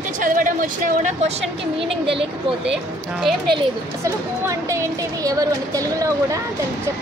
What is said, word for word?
చదవడం వచ్చినా కూడా క్వశ్చన్కి మీనింగ్ తెలియకపోతే ఏం తెలియదు అసలు హూ అంటే ఏంటిది ఎవరు అని తెలుగులో కూడా